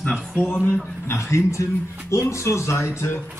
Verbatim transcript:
nach vorne, nach hinten und zur Seite